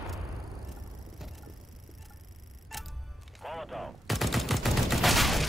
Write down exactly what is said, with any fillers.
Molotov.